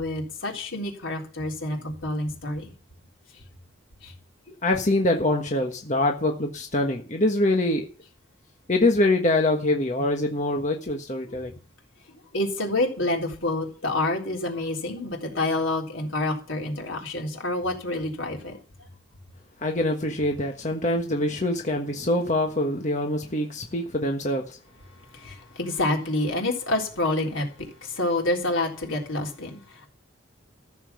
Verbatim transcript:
with such unique characters and a compelling story. I've seen that on shelves. The artwork looks stunning. It is really, it is very dialogue heavy, or is it more virtual storytelling? It's a great blend of both. The art is amazing, but the dialogue and character interactions are what really drive it. I can appreciate that. Sometimes the visuals can be so powerful they almost speak speak for themselves. Exactly, and it's a sprawling epic, so there's a lot to get lost in.